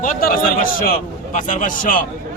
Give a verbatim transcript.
পাঁচার পাঁচশো পাঁচার পাঁচশো